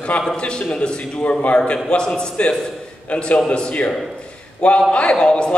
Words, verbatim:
Competition in the Siddur market wasn't stiff until this year. While I've always liked